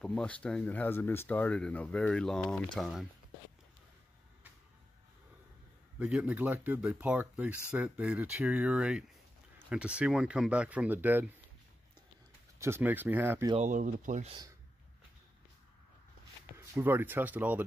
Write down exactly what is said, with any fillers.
a Mustang that hasn't been started in a very long time. They get neglected, they park, they sit, they deteriorate, and to see one come back from the dead just makes me happy all over the place. We've already tested all the